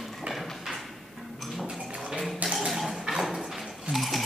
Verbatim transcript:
(no speech)